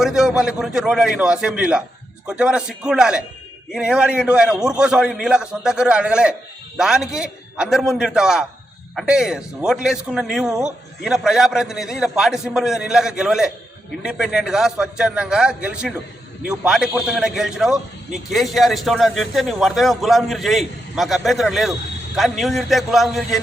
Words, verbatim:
పూరిదేవపల్లి గురించి రోడ్ అడిగినావు అసెంబ్లీలో, కొంచెమైనా సిగ్గు ఉండాలి. ఈయన ఏం అడిగిండు, ఆయన ఊరు కోసం అడిగి నీళ్ళకి సొంత దగ్గర అడగలే, దానికి అందరి ముందు తిడతావా? అంటే ఓట్లు వేసుకున్న నీవు ఈయన ప్రజాప్రతినిధి, ఈయన పార్టీ సింబల్ మీద నీళ్ళగా గెలవలే, ఇండిపెండెంట్గా స్వచ్ఛందంగా గెలిచిండు. నీవు పార్టీ గుర్తు మీద గెలిచినావు. నీ కేసీఆర్ ఇష్టం అని చెప్తే నీవు వర్తమే గులాంగిరి చేయి, మాకు అభ్యంతరం లేదు. కానీ నీవు తిడితే గులాంగిరి చేయి